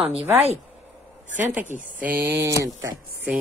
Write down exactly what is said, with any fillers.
Homem, vai. Senta aqui. Senta, senta.